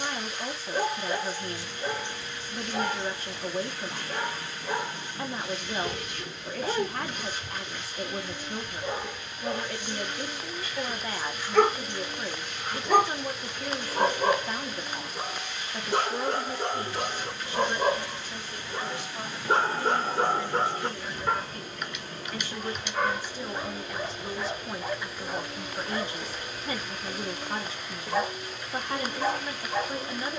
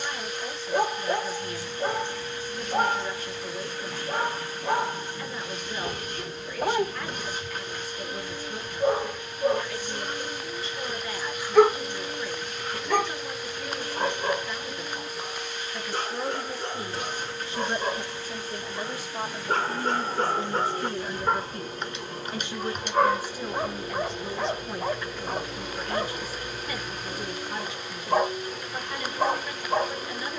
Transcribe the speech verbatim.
I've also cut out her hand, moving the direction away from me. And that was well, for if she had touched Agnes, it would have killed her. Whether it be a good thing or a bad not to be afraid depends on what the fearlessness is founded upon. Like a squirrel to his seed, she but kept sensing another spot of clean, glistening skin under her feet, and she would have been still only at its lowest point after walking for ages, content with her little cottage comforting, but hadn't Ozma meant to quit another